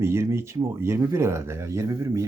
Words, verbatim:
yirmi iki mi? yirmi bir herhalde ya. yirmi bir mi?